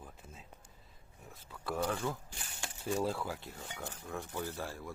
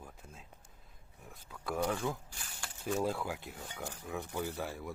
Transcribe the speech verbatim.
От вони. Зараз покажу. Це я лайфхаки розповідаю.